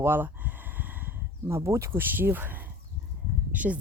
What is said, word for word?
Мабуть, кущів шістдесят.